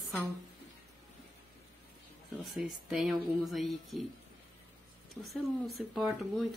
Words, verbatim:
são. Se vocês têm algumas aí que você não se importa muito,